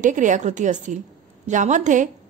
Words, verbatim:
क्रियाकृती असतील, ज्यामध्ये